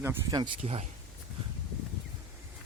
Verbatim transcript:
Nam Sufjan Rizky, hai.